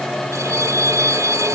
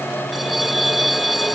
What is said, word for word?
(no speech)